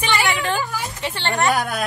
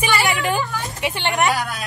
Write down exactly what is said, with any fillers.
कैसा लग रहा है? कैसा लग रहा है?